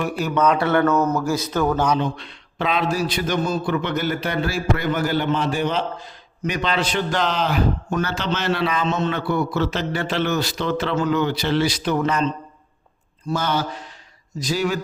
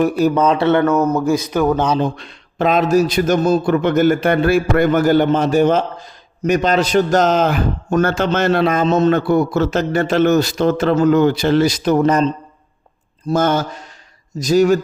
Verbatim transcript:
ఈ మాటలను ముగిస్తూ ఉన్నాను. ప్రార్థించుదము. కృపగల తండ్రి, ప్రేమగల మా దేవ, మీ పరిశుద్ధ ఉన్నతమైన నామమునకు కృతజ్ఞతలు స్తోత్రములు చెల్లిస్తూ ఉన్నాం. మా జీవిత